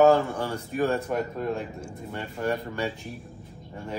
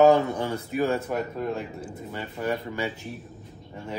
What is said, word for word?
On, on a steel, that's why I put it like into my, for that for Mac cheap, and they